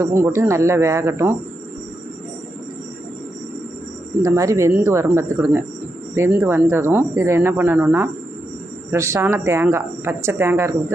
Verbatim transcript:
உப்பும் போட்டு நல்லா வேகட்டும். இந்த மாதிரி வெந்து வரும் பார்த்துக்கிடுங்க. வெந்து வந்ததும் இதில் என்ன பண்ணணுன்னா ஃப்ரெஷ்ஷான தேங்காய், பச்சை தேங்காய் இருக்குது